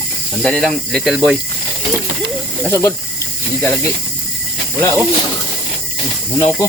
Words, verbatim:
Sandali lang, little boy. Nasa god. Hindi lagi. Wala oh. Muna ako.